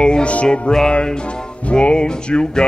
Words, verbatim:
Oh, so bright, won't you guys